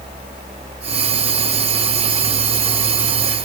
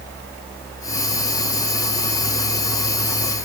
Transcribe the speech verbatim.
(no speech)